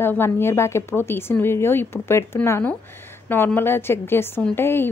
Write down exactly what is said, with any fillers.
One year back ఎప్పుడో తీసిన video ఇప్పుడు పెడుతున్నాను. నార్మల్గా చెక్ చేస్తుంటే